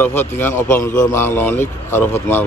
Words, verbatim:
Arafat degan opamiz bor, Ma'lonlik, Arafat